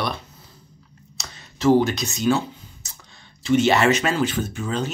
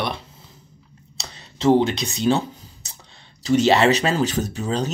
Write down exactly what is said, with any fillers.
to the casino, to the Irishman, which was brilliant.